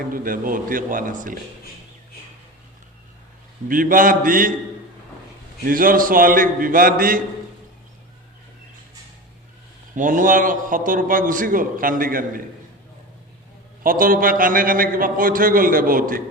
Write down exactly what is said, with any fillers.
কিন্তু দেৱতীয়ে কোৱা নাছিলে বিবাহ দি নিজৰ ছোৱালীক বিবাহ দি মনুৱাৰ শতৰূপা গুচি গ'ল কান্দি কান্দি শতৰূপা কানে কানে কিবা কৈ থৈ গ'ল দেৱতীক